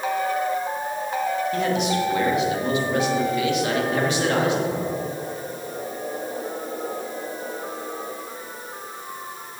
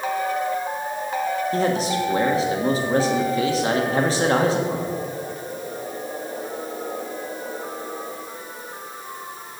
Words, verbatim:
He had the squarest and most resolute face I ever set eyes upon.